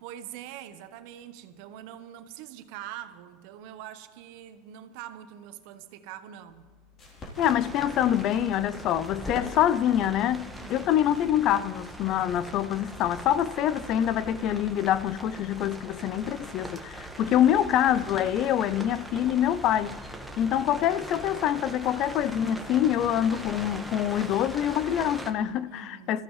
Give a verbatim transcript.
Pois é, exatamente. Então eu não, não preciso de carro, então eu acho que não tá muito nos meus planos ter carro, não. É, mas pensando bem, olha só, você é sozinha, né? Eu também não teria um carro no, na, na sua posição. É só você, você ainda vai ter que ali lidar com os custos de coisas que você nem precisa. Porque o meu caso é eu, é minha filha e meu pai. Então, qualquer, se eu pensar em fazer qualquer coisinha assim, eu ando com, com um idoso e uma criança, né? É,